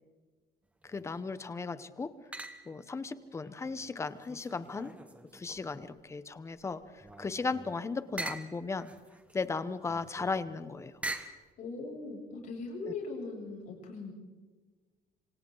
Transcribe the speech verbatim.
그 나무를 정해 가지고 뭐 삼십 분, 한 시간, 한 시간 반, 두 시간 이렇게 정해서 그 시간 동안 핸드폰을 안 보면 내 나무가 자라 있는 거예요. 오. 어 되게 네. 흥미로운 어플인